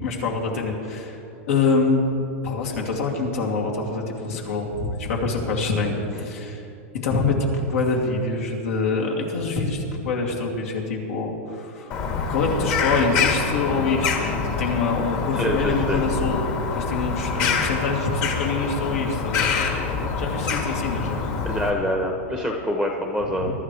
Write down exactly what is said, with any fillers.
Mas pá, vou atender. Um, pá, basicamente, eu estava aqui no telemóvel, estava a fazer tipo um scroll. Isto vai parecer um bocado estranho. E estava a ver tipo bué de vídeos de. Aqueles vídeos tipo bué de estúpidos, que é tipo. Qual é que tu escolhes? Isto ou isto? Tem uma, uma cor vermelha e uma cor azul. Depois tem uns porcentagens de pessoas que escolhem isto ou isto. Já viste isso assim, não já? Já, já, já. Deixa eu ver que foi bué famoso.